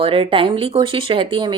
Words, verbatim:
और टाइमली कोशिश रहती है